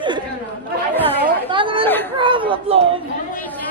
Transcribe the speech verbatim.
Dat is een problem.